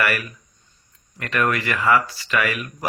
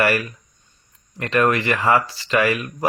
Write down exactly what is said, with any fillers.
style, এটা ওই যে হাত স্টাইল বা